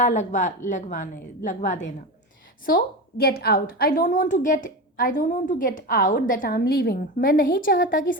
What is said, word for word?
लगवा लगवाने लगवा देना. So get out. I don't want to get I don't want to get out that I'm leaving. मैं नहीं चाहता कि